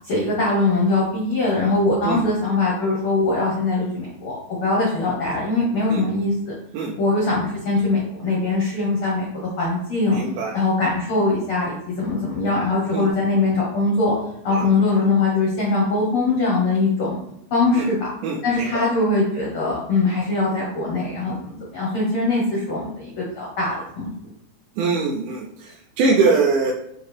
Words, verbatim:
写一个大论文就要毕业了，然后我当时的想法就是说我要现在就去美国，我不要在学校待了，因为没有什么意思。嗯，我就想是先去美国那边适应一下美国的环境，然后感受一下以及怎么怎么样，然后之后就在那边找工作，然后可能论文的话就是线上沟通这样的一种方式吧。嗯，但是他就会觉得嗯还是要在国内，然后怎么怎么样，所以其实那次是我们的一个比较大的冲突。嗯嗯，这个。